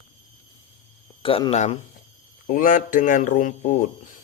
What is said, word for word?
Keenam, ulat dengan rumput.